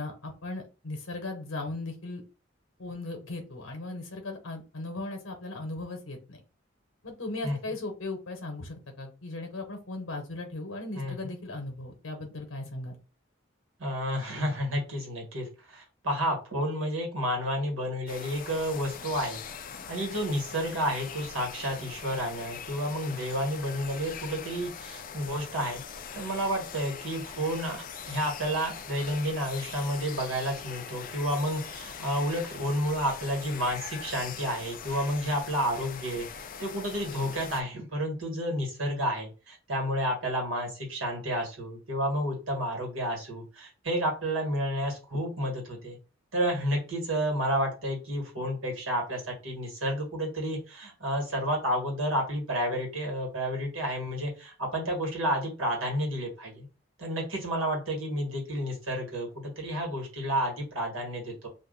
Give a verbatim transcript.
अ, आपण निसर्गात जाऊन देखील फोन घेतो आणि मग निसर्गात अ अनुभवण्याचा आपल्याला अनुभवच येत नाही. मग तुम्ही असे काही हं. सोपे उपाय सांगू शकता का, की जेणेकरून आपण फोन बाजूला ठेवू आणि हं, निसर्ग हं. देखील अनुभवू? त्याबद्दल काय सांगाल? अ, नक्कीच, नक्कीच. पहा फोन म्हणजे एक मानवाने बनवलेली एक अ, वस्तू आहे आणि जो निसर्ग आहे तो साक्षात ईश्वरानं किंवा मग देवाने बनवलेली कुठेतरी गोष्ट आहे. तर मला वाटतं, की फोन हे आपल्याला दैनंदिन आयुष्यामध्ये बघायलाच मिळतो किंवा मग अ, उलट फोनमुळं आपल्याला जी मानसिक शांती आहे किंवा मग जे आपलं आरोग्य आहे, ते कुठेतरी धोक्यात आहे. परंतु जो निसर्ग आहे, त्यामुळे आपल्याला मानसिक शांती असू किंवा मग उत्तम आरोग्य असू, हे आपल्याला मिळण्यास खूप मदत होते. तर नक्कीच अ, मला वाटतंय की फोनपेक्षा आपल्यासाठी निसर्ग कुठेतरी अ, सर्वात अगोदर आपली प्रायोरिटी अ, प्रायोरिटी आहे. म्हणजे आपण त्या गोष्टीला आधी प्राधान्य दिले पाहिजे. तर नक्कीच मला वाटतं की मी देखील निसर्ग कुठेतरी ह्या गोष्टीला आधी प्राधान्य देतो.